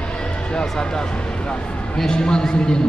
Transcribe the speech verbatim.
Сейчас отдашь. Да. Я Шиману середину.